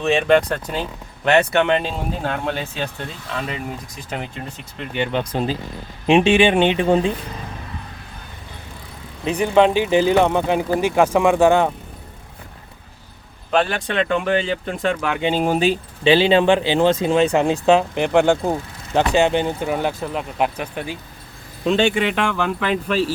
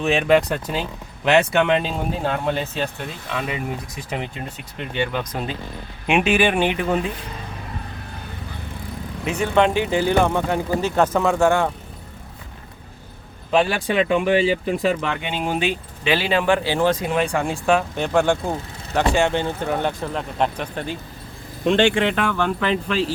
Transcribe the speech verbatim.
Two air bags వచ్చినాయి. Voice commanding ఉంది, normal AC వస్తుంది, ఆండ్రాయిడ్ మ్యూజిక్ సిస్టమ్ ఇచ్చిండు, సిక్స్ స్పీడ్ గేర్ బాక్స్ ఉంది. ఇంటీరియర్ నీట్గా ఉంది. డీజిల్ బండి ఢిల్లీలో అమ్మకానికి ఉంది. కస్టమర్ ధర పది లక్షల తొంభై వేలు చెప్తుంది సార్, బార్గెనింగ్ ఉంది. ఢిల్లీ నెంబర్ ఎన్ఓసి ఇన్వాయిస్ అందిస్తా. పేపర్లకు లక్ష యాభై నుంచి రెండు లక్షల దాకా ఖర్చు వస్తుంది. Hyundai Creta one point five